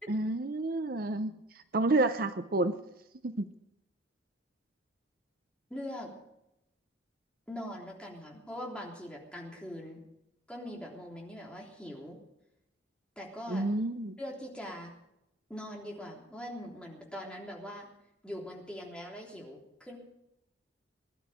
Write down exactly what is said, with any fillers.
อืมต้องเลือกค่ะคุณปูน เลือกนอนแล้วกันค่ะเพราะว่าบางทีแบบกลางคืนก็มีแบบโมเมนต์ที่แบบว่าหิวแต่ก็อืมเลือกที่จะนอนดีกว่าเพราะว่าเหมือนตอนนั้นแบบว่าอยู่บนเตียงแล้วแล้วหิวขึ้น